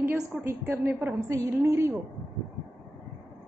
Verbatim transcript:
उसको ठीक करने पर हमसे हिल नहीं रही हो।